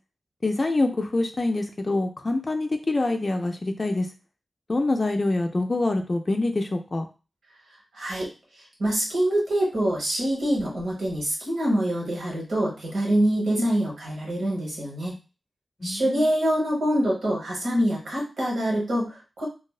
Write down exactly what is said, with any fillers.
デザインを工夫したいんですけど、簡単にできるアイデアが知りたいです。どんな材料や道具があると便利でしょうか？はい。マスキングテープを シーディー の表に好きな模様で貼ると手軽にデザインを変えられるんですよね。手うん、芸用のボンドとハサミやカッターがあるとコ